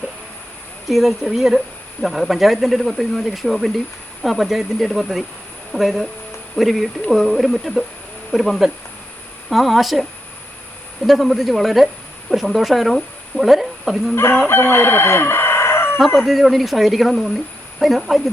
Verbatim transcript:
ചെയ്ത ചെറിയൊരു ഇതാണ്. അത് പഞ്ചായത്തിൻ്റെ ഒരു പദ്ധതി എന്ന് പറഞ്ഞാൽ കൃഷി വകുപ്പിൻ്റെയും ആ പഞ്ചായത്തിൻ്റെ ഒരു പദ്ധതി. അതായത് ഒരു വീട്ടിൽ ഒരു മുറ്റത്ത് ഒരു പന്തൽ, ആ ആശയം എന്നെ സംബന്ധിച്ച് വളരെ ഒരു സന്തോഷകരവും വളരെ അഭിനന്ദനാർഹമായൊരു പദ്ധതിയാണ്. ആ പദ്ധതിയോട് എനിക്ക് സഹകരിക്കണമെന്ന് തോന്നി. അതിന്